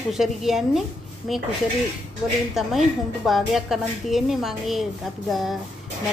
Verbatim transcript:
කුසරි කියන්නේ මේ කුසරි වලින් තමයි හුඟ භාගයක් අරන් තියෙන්නේ. මම ඒ අපි